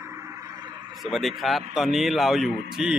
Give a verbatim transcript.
สวัสดีครับตอนนี้เราอยู่ที่